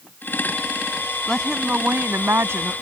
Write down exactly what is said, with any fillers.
Let him away and imagine